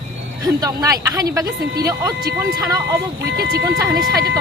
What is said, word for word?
Hentong nai, ahani bagai sentini oh cikon chana obo buike cikon chana side